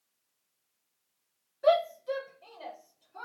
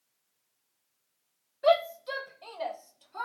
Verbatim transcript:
Mister Penis, turn